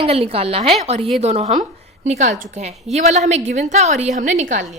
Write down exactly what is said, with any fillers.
Angle निकालना है और ये दोनों हम निकाल चुके हैं। ये वाला हमें गिवन था और ये हमने निकाल लिया।